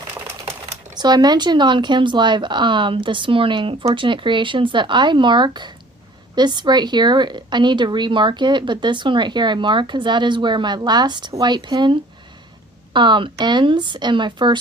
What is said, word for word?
So I mentioned on Kim's live um, this morning, Fortunate Creations, that I mark this right here. I need to remark it, but this one right here I mark because that is where my last white pin um, ends and my first